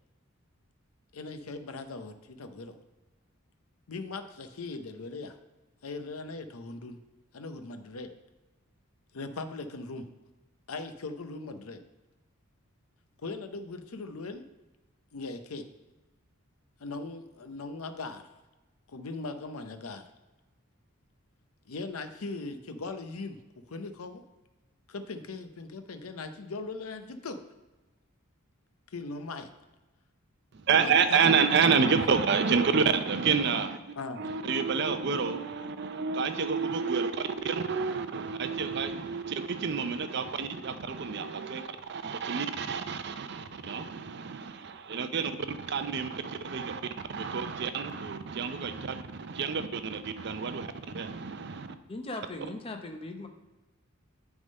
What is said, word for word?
ene choi brother ot ita gwero big mat la chi de lele ya ai rana ita hundun ana gun Madrid Republican room ai chol gu room Madrid ko ena de gwir chulu luen nge ke anong anong agar ko big ma ka ma agar ye na chi chi gol yin ko ni ko ka pen ke pen ke pen ke na chi jol la chi tu ki no mai ana ana ni jukto ka chen ko luen lakin yu bala gwero ka che ko bu gwero ka yen a che ka che ki chin mo mena ka pa ni ya kal ko ni ka ke ka ko ni no ina ke no kan ni ka che ka ya pin ko ko tiang tiang ko ka tiang da pe na di dan what will happen there incha pe incha pe big